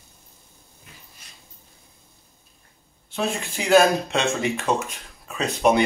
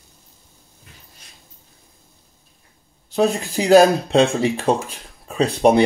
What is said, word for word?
So as you can see then, perfectly cooked, crisp on the